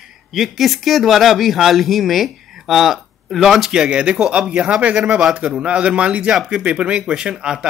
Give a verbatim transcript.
ये किसके द्वारा अभी हाल ही में लॉन्च किया गया है? देखो अब यहाँ पे अगर मैं बात करूँ ना, अगर मान लीजिए आपके पेपर में एक क्वेश्चन आता